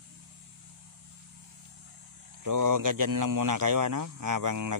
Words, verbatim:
So hanggang dyan lang muna kayo ano, habang nag